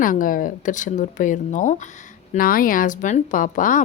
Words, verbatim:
நாங்கள் திருச்செந்தூர் போயிருந்தோம். நான், என் ஹஸ்பண்ட், பாப்பா,